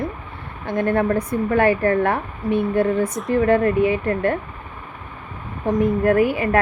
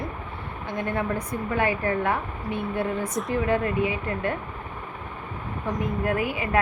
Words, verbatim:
അങ്ങനെ നമ്മുടെ സിമ്പിളായിട്ടുള്ള മീൻകറി റെസിപ്പി ഇവിടെ റെഡി ആയിട്ടുണ്ട്. അപ്പോൾ മീൻകറി ഉണ്ടാക്കി